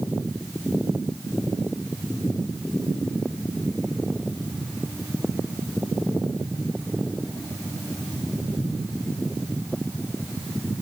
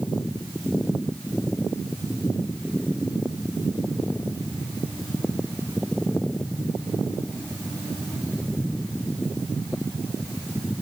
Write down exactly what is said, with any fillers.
(no speech)